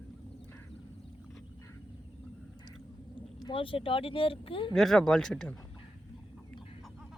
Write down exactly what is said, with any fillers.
பால் set ஆடினே இருக்கு. வேற பால் set